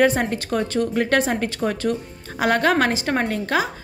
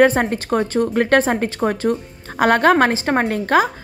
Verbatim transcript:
Glitters అంటించుకోవచ్చు, glitters అంటించుకోవచ్చు. అలాగా మన ఇష్టం అండి. ఇంకా